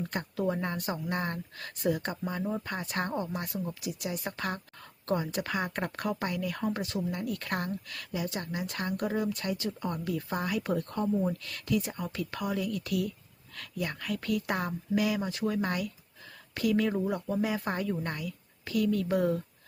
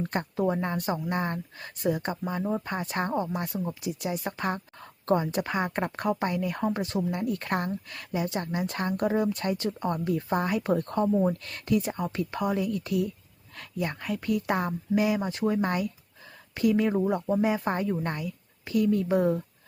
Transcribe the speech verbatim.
กักตัวนานสองนานเสือกับมาโนดพาช้างออกมาสงบจิตใจสักพักก่อนจะพากลับเข้าไปในห้องประชุมนั้นอีกครั้งแล้วจากนั้นช้างก็เริ่มใช้จุดอ่อนบีบฟ้าให้เผยข้อมูลที่จะเอาผิดพ่อเลี้ยงอิทธิอยากให้พี่ตามแม่มาช่วยไหมพี่ไม่รู้หรอกว่าแม่ฟ้าอยู่ไหนพี่มีเบอร์